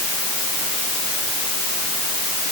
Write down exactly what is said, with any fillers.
(no speech)